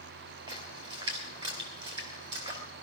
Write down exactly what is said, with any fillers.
(no speech)